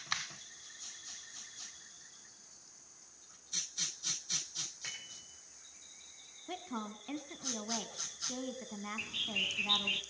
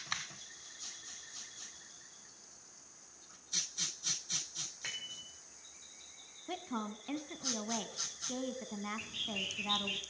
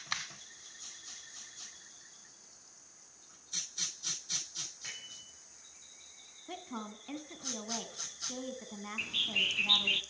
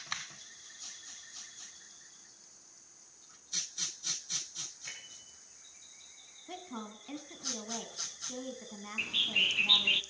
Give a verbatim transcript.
Whitcomb, instantly awake, gazed at the masked face without a